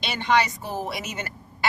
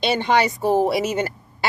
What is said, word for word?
in high school and even